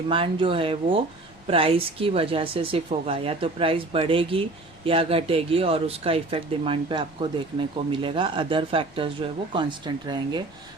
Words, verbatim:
Demand जो है वो प्राइस की वजह से सिर्फ होगा, या तो प्राइस बढ़ेगी या घटेगी और उसका इफेक्ट डिमांड पे आपको देखने को मिलेगा। अदर फैक्टर्स जो है वो कांस्टेंट रहेंगे।